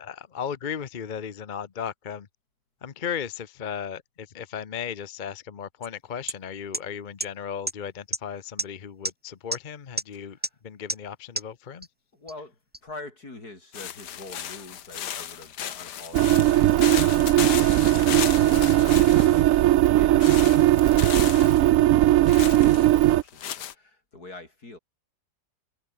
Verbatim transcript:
uh, I'll agree with you that he's an odd duck. Um, I'm curious if uh, if if I may just ask a more pointed question. Are you are you in general, do you identify as somebody who would support him? Had you been given the option to vote for him? Well, prior to his uh, his bold moves, I, I would have unapologetic. The way I feel.